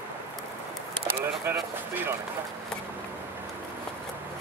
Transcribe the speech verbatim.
Got a little bit of speed on it.